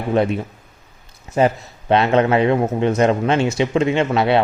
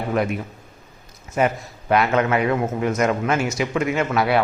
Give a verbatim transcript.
அதிகம் சார் பேங்க்கில் நகை தான் போக முடியல சார் அப்படின்னா நீங்கள் ஸ்டெப் எடுத்தீங்கன்னா இப்போ நகை